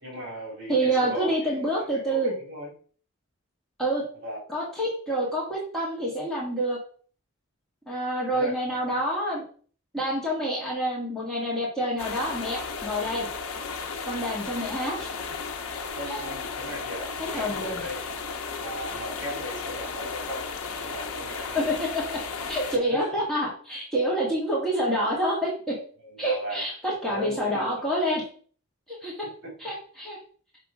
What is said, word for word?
Nhưng mà vì thì uh, cứ đi từng bước từ từ. Ừ, dạ. Có thích rồi có quyết tâm thì sẽ làm được. À, rồi dạ. Ngày nào đó đàn cho mẹ, một ngày nào đẹp trời nào đó mẹ ngồi đây con đàn cho mẹ hát. Hết hồn rồi. Chủ yếu là chủ yếu là chinh phục cái sợi đỏ thôi. Tất cả vì sợi đỏ, cố lên.